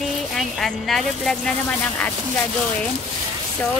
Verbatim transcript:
And another vlog na naman ang ating gagawin. So,